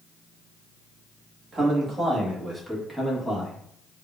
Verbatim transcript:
Come and climb, it whispered. Come and climb.